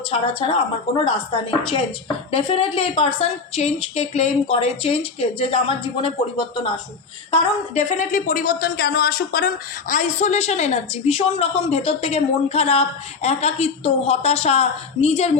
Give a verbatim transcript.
ছাড়া ছাড়া আমার কোনো রাস্তা নেই। চেঞ্জ ডেফিনেটলি এই পার্সন চেঞ্জকে ক্লেম করে, চেঞ্জকে যে আমার জীবনে পরিবর্তন আসুক, কারণ ডেফিনেটলি পরিবর্তন কেন আসুক, কারণ আইসোলেশন এনার্জি, ভীষণ রকম ভেতর থেকে মন খারাপ, একাকিত্ব, হতাশা, নিজের